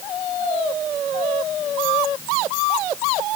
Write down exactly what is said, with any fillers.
(no speech)